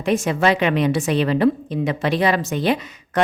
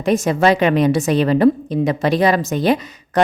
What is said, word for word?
செவ்வாய்க்கிழமை அன்று செய்ய வேண்டும். இந்த பரிகாரம் செய்ய